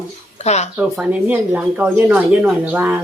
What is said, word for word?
ค่ะเออฝันเห็นเฮียนหลังเก่าเยอะหน่อยเยอะหน่อยหรือว่า